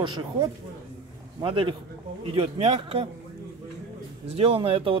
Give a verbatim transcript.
Хороший ход. Модель идет мягко. Сделано это вот